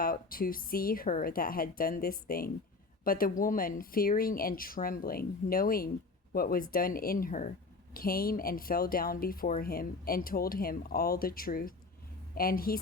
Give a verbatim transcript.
out to see her that had done this thing. But the woman, fearing and trembling, knowing what was done in her, came and fell down before him and told him all the truth. And he